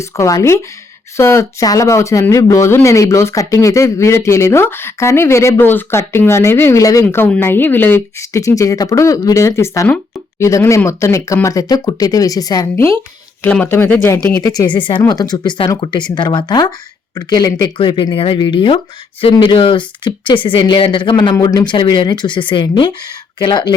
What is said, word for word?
తీసుకోవాలి. సో చాలా బాగా వచ్చిందండి బ్లౌజ్. నేను ఈ బ్లౌజ్ కట్టింగ్ అయితే వీడియో తీయలేదు, కానీ వేరే బ్లౌజ్ కట్టింగ్ అనేవి వీళ్ళవి ఇంకా ఉన్నాయి. వీళ్ళవి స్టిచ్చింగ్ చేసేటప్పుడు వీడియో తీస్తాను. ఈ విధంగా నేను మొత్తం నెక్ అమ్మర్త అయితే కుట్టి అయితే వేసేసానండి. ఇట్లా మొత్తం అయితే జాయింటింగ్ అయితే చేసేసాను. మొత్తం చూపిస్తాను కుట్టేసిన తర్వాత. ఇప్పటికే లెంత్ ఎక్కువ అయిపోయింది కదా వీడియో, సో మీరు స్కిప్ చేసేసేయండి, లేదంటే మన మూడు నిమిషాల వీడియోని చూసేసేయండి. ఓకేలా